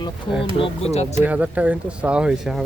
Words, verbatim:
লক্ষ নব্বই হাজার টাকা কিন্তু চাওয়া হয়েছে।